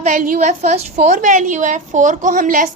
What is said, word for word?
value है, first four value है, four को हम लेस